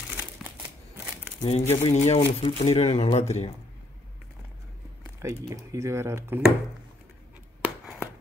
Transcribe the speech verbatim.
நீ இங்கே போய் நீயா ஒன்று ஃபில் பண்ணிடுவேன் எனக்கு நல்லா தெரியும். ஐயோ இது வேறு இருக்குன்னு